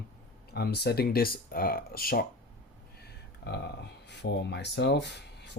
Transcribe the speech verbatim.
I'm setting this uh, short uh, for myself